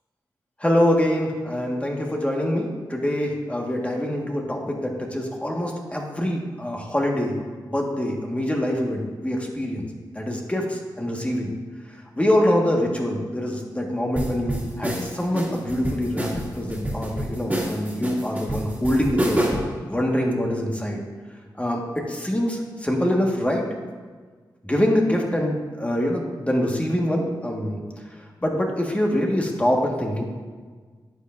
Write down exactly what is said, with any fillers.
Hello again, and thank you for joining me. Today, uh, we are diving into a topic that touches almost every uh, holiday, birthday, a major life event we experience that is, gifts and receiving. We all know the ritual. There is that moment when you hand someone a beautifully wrapped present, or you know, when you are the one holding the gift, wondering what is inside. Uh, it seems simple enough, right? Giving a gift and uh, you know, then receiving one. Um, but but if you really stop and thinking,